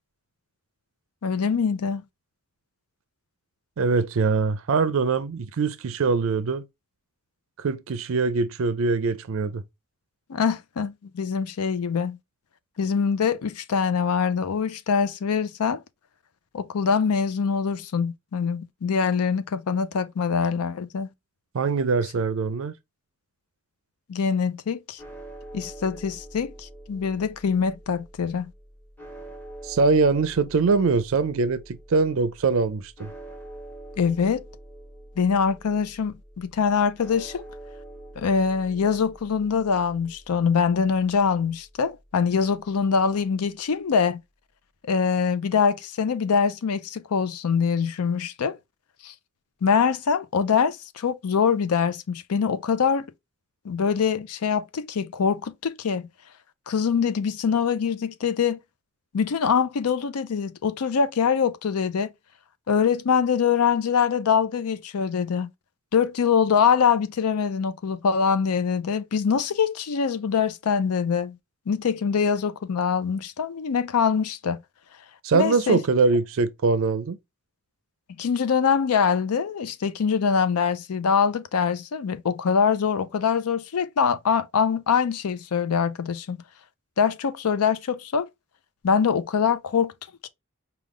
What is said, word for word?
Öyle miydi? Evet ya, her dönem iki yüz kişi alıyordu. kırk kişiye geçiyordu ya geçmiyordu. Bizim şey gibi. Bizim de üç tane vardı. O üç dersi verirsen okuldan mezun olursun. Hani diğerlerini kafana takma derlerdi. Hangi derslerde onlar? Genetik, istatistik, bir de kıymet takdiri. Sen yanlış hatırlamıyorsam genetikten doksan almıştın. Evet, beni arkadaşım, bir tane arkadaşım e, yaz okulunda da almıştı onu. Benden önce almıştı. Hani yaz okulunda alayım geçeyim de e, bir dahaki sene bir dersim eksik olsun diye düşünmüştüm. Meğersem o ders çok zor bir dersmiş. Beni o kadar böyle şey yaptı ki, korkuttu ki. Kızım dedi, bir sınava girdik dedi. Bütün amfi dolu dedi. Oturacak yer yoktu dedi. Öğretmen dedi öğrencilerle dalga geçiyor dedi. Dört yıl oldu hala bitiremedin okulu falan diye dedi. Biz nasıl geçeceğiz bu dersten dedi. Nitekim de yaz okulunda almıştı ama yine kalmıştı. Sen nasıl Neyse o kadar yüksek puan aldın? İkinci dönem geldi. İşte ikinci dönem dersi de aldık dersi ve o kadar zor, o kadar zor. Sürekli a- a- a- aynı şeyi söylüyor arkadaşım. Ders çok zor, ders çok zor. Ben de o kadar korktum ki.